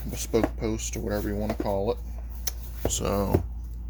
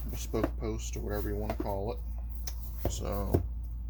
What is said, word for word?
bespoke post or whatever you want to call it. So